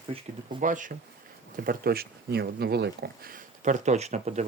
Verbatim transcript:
Точки де побачив. Тепер точно. Ні, одну велику. Тепер точно подивимося.